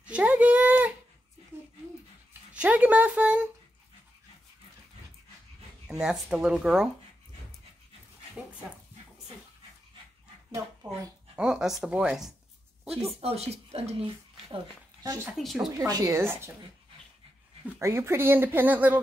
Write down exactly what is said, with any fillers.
Shaggy! Shaggy Muffin! And that's the little girl? I think so. Let's see. No, boy. Oh, that's the boy. She's, oh, she's underneath. Oh, she's, I think she was. Oh, here she is. Actually. Are you pretty independent, little